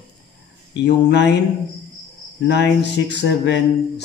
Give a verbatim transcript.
yung nine, nine, six, seven,